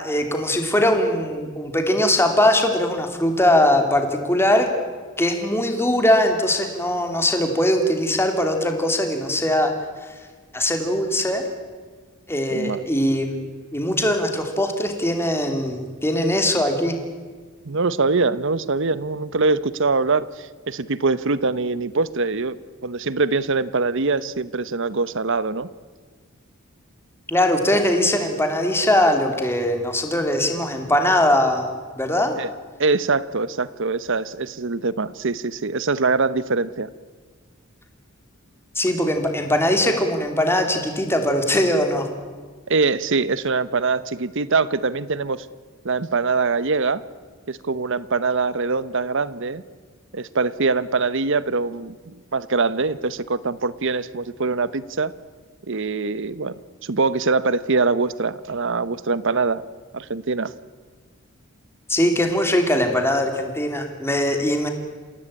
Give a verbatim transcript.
eh, como si fuera un, un pequeño zapallo, pero es una fruta particular que es muy dura, entonces no, no se lo puede utilizar para otra cosa que no sea hacer dulce. Eh, y, y muchos de nuestros postres tienen, tienen eso aquí. No lo sabía, no lo sabía, no, nunca lo había escuchado hablar ese tipo de fruta ni, ni postre. Yo cuando siempre pienso en empanadillas siempre es en algo salado, ¿no? Claro, ustedes le dicen empanadilla a lo que nosotros le decimos empanada, ¿verdad? Eh, exacto, exacto, esa es, ese es el tema. Sí, sí, sí, esa es la gran diferencia. Sí, porque empanadilla es como una empanada chiquitita para ustedes, ¿o no? Eh, sí, es una empanada chiquitita, aunque también tenemos la empanada gallega, que es como una empanada redonda grande, es parecida a la empanadilla, pero más grande, entonces se cortan porciones como si fuera una pizza y bueno, supongo que será parecida a la vuestra, a la vuestra empanada argentina. Sí, que es muy rica la empanada argentina. Me, y me,